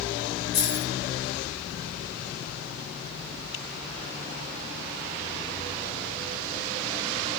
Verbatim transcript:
(no speech)